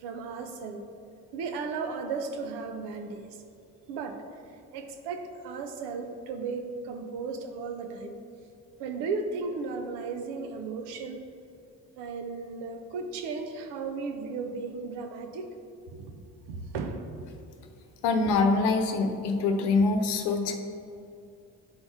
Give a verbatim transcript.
from ourselves. We allow others to have bad days, but expect ourselves to be composed all the time. And do you think normalizing emotion and uh, could change how we view being dramatic? And normalizing it would remove such